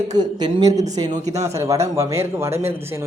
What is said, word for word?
தென்மேற்கு திசையை நோக்கி தான் சாரி வட மேற்கு வடமேற்கு திசையை நோக்கி